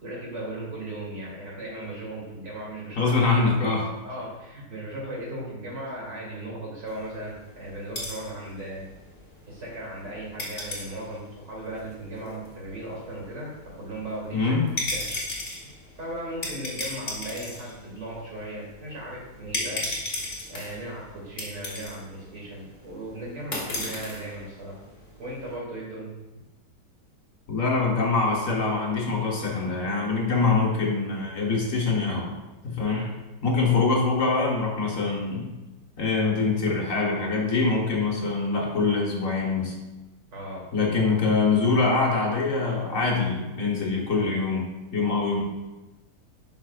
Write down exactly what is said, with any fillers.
دلوقتي بقى بقولهم كل يوم، يعني انا دايما بشوفهم في الجامعه مش غصب بشوفهم. عنك اه. اه، مش بشوف فايدتهم في الجامعه، عادي بنخرج سوا مثلا، آه، بنروح نقعد عند في السكن عند اي حد، يعني معظم صحابي بقى اللي في الجامعه مغتربين اصلا وكده، فكلهم بقى واخدين شقق امم وبتاع. فبقى ممكن نتجمع عند اي حد، بنقعد شويه مش عارف نجيب اكل، آه نلعب كوتشينه، نلعب بلاي ستيشن، وبنتجمع كلنا دايما الصراحه. وانت برضه ايه الدنيا؟ والله انا بتجمع، بس لا ما عنديش موضوع السكن ده، يعني بنتجمع ممكن آه، يا بلاي ستيشن يا قهوة. أنت فاهم. امم. ممكن خروجه خروجه بقى نروح مثلا آه، مدينة الرحاب والحاجات دي، ممكن مثلا لا كل اسبوعين مثلا. اه. لكن كنزولة قعدة عادية عادي، ننزل كل يوم يوم او يوم.